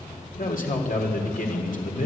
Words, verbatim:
That was helped out at the beginning into the